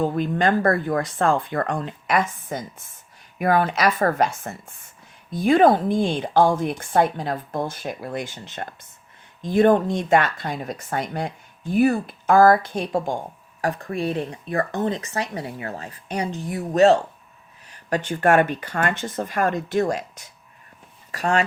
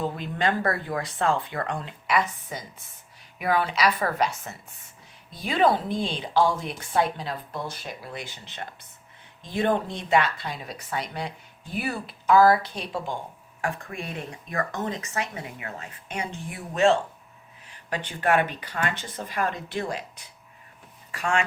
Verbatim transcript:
You'll remember yourself, your own essence, your own effervescence. You don't need all the excitement of bullshit relationships. You don't need that kind of excitement. You are capable of creating your own excitement in your life, and you will. But you've got to be conscious of how to do it. Con-